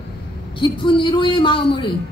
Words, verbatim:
깊은 위로의 마음을